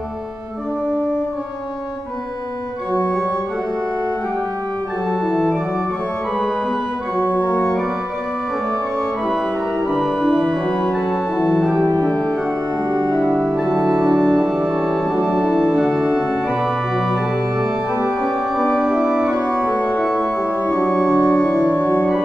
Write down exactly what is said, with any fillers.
(no speech)